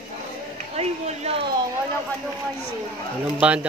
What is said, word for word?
Ay, wala. Walang ano ngayon. Walang banda.